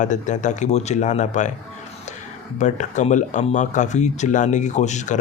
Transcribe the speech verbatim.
देते हैं ताकि वो चिल्ला ना पाए। बट कमल अम्मा काफ़ी चिल्लाने की कोशिश कर